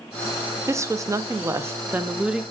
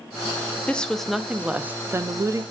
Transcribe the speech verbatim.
This was nothing less than the looting